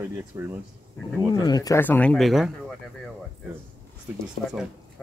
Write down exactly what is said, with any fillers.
Try the experiments. Mm, try something bigger. Yeah. Stick this to some.